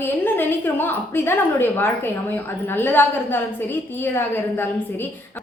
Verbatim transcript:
என்ன நினைக்கிறோமோ அப்படி தான் நம்மளுடைய வாழ்க்கை அமையும். அது நல்லதாக இருந்தாலும் சரி, தீயதாக இருந்தாலும் சரி.